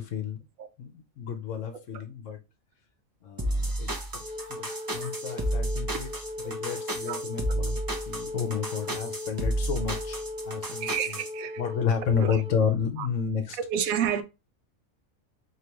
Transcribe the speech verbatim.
feel good wala feeling, but uh, it's once I sat into it, regrets left me one. Oh my god, I have spent it so much. I have spent, what will happen about the mm, next? I wish I had